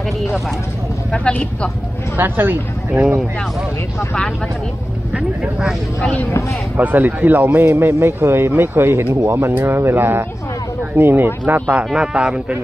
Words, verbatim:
ก็ดีกว่าไปปลาสลิดก่อนปลาสลิดเจ้าปลาปานปลาสลิดอันนี้เป็นปลาปลาลิมแม่ปลาสลิดที่เราไม่ไม่ไม่เคยไม่เคยเห็นหัวมันใช่ไหมเวลานี่นี่หน้าตาหน้าตามันเป็น